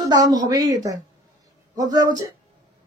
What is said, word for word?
দাম হবেই এটা। কত দাম হচ্ছে?